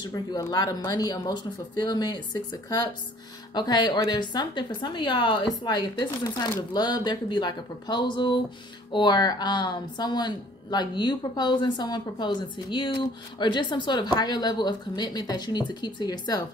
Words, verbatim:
to bring you a lot of money, emotional fulfillment, Six of Cups. Okay, or there's something for some of y'all, it's like if this is in terms of love, there could be like a proposal, or um someone like you proposing, someone proposing to you, or just some sort of higher level of commitment that you need to keep to yourself.